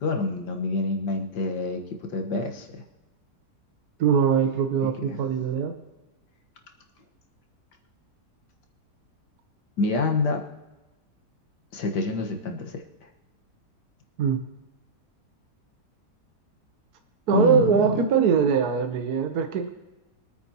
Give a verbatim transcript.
Però non, non mi viene in mente chi potrebbe essere. Tu non hai proprio la più pallida idea? Miranda settecentosettantasette. Mm. No, non ho la più pallida idea, Henry, perché